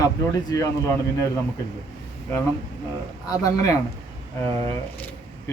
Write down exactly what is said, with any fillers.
Upload ചെയ്യുക എന്നുള്ളതാണ് പിന്നെ ഒരു നമുക്കിത്. കാരണം അതങ്ങനെയാണ്.